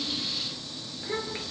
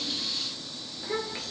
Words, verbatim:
Puppy.